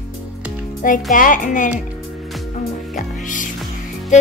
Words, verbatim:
like that, and then, oh my gosh.